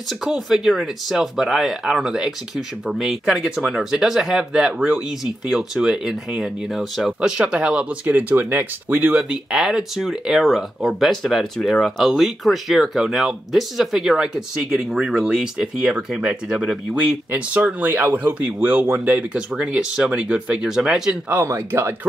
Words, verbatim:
It's a cool figure in itself, but I I don't know, the execution for me kind of gets on my nerves. It doesn't have that real easy feel to it in hand, you know, so let's shut the hell up. Let's get into it. Next, we do have the Attitude Era, or Best of Attitude Era, Elite Chris Jericho. Now, this is a figure I could see getting re-released if he ever came back to W W E, and certainly I would hope he will one day because we're going to get so many good figures. Imagine, oh my god,